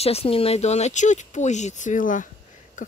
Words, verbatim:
Сейчас не найду. Она чуть позже цвела. Как